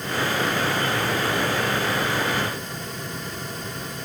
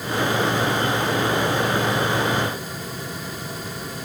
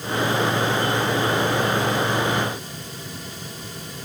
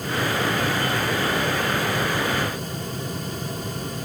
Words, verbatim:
(no speech)